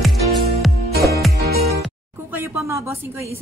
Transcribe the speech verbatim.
Kung kayo pa mga bossing ko,